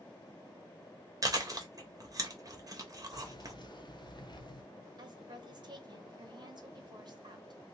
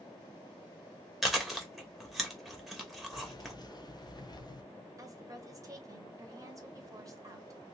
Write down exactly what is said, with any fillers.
As the breath is taken, her hands will be forced out.